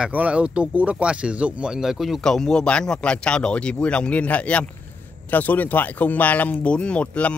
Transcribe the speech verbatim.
Có loại ô tô cũ đã qua sử dụng, mọi người có nhu cầu mua bán hoặc là trao đổi thì vui lòng liên hệ em theo số điện thoại không ba năm bốn một năm